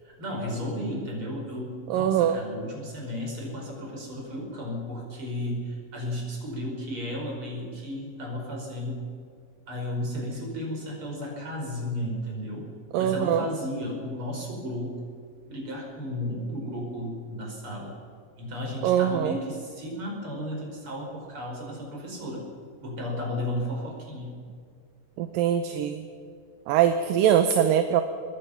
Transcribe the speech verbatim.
Não, resolvi, entendeu? Eu, nossa, Aham. cara, o último semestre com essa professora foi o cão, porque a gente descobriu que ela meio que estava fazendo. Aí eu não sei nem se o termo certo é usar casinha, entendeu? Mas ela Aham. fazia o nosso grupo brigar com um outro grupo da sala. Então a gente estava meio Aham. que se matando dentro de sala por causa dessa professora, porque ela estava levando fofoquinha. Entendi. Ai, criança, né?